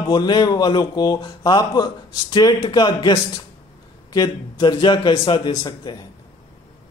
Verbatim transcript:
बोलने वालों को आप स्टेट का गेस्ट के दर्जा कैसा दे सकते हैं?